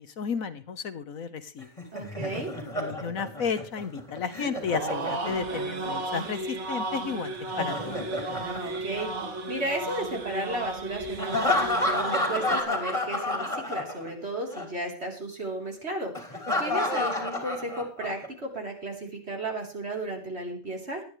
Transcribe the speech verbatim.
Eso y maneja un seguro de residuos. Okey. Elige una fecha, invita a la gente y asegúrate de tener bolsas resistentes y guantes para todos. Ah, okey. Mira, eso de separar la basura suena fácil, pero me cuesta saber qué se recicla, sobre todo si ya está sucio o mezclado. ¿Tienes algún consejo práctico para clasificar la basura durante la limpieza?